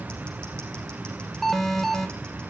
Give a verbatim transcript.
(no speech)